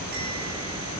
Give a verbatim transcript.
(no speech)